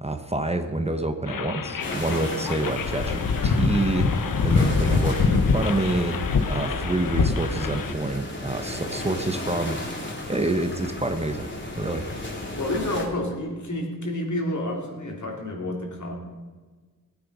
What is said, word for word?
uh, five windows open at once. One with, say, like ChatGPT, Windows been working in front of me, uh, three resources I'm pulling uh, sources from. It's, it's quite amazing, really. Well, these are almost, can you, can you be a little honest with me and talk to me about what the com